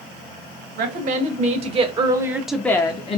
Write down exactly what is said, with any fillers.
recommended me to get earlier to bed and